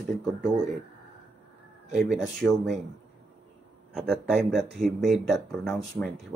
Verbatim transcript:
President could do it, even assuming at the time that he made that pronouncement, he